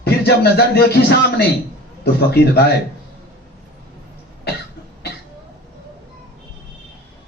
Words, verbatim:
फिर जब नजर देखी सामने तो फकीर गायब।